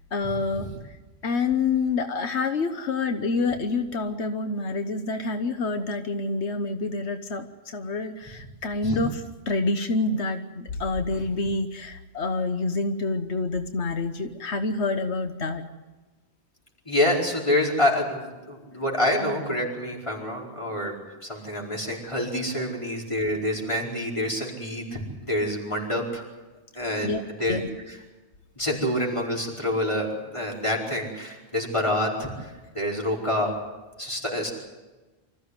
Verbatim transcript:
Uh, and uh, have you heard you you talked about marriages that have you heard that in India maybe there are some several kind of traditions that uh, they'll be uh, using to do this marriage. Have you heard about that? Yeah, so there's uh, what I know. Correct me if I'm wrong or something I'm missing. Haldi ceremonies. There, there's Mehndi. There's Sangeet. There's Mandap, and Yep, there yep. Sindoor and Mangal Sutra wala, uh, that thing. There's Barat. There's Roka. So, st-